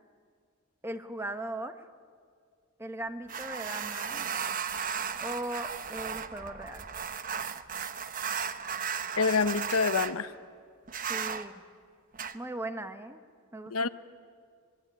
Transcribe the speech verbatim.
el jugador, el gambito de dama o el juego real. El gambito de dama. Sí, muy buena, ¿eh? Me gusta. No.